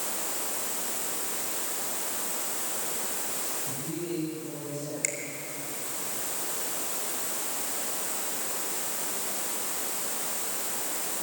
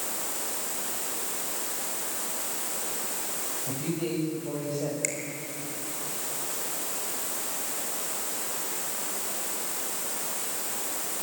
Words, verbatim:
A few days before he said it,